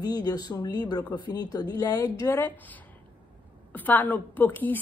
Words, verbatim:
video su un libro che ho finito di leggere, fanno pochissimo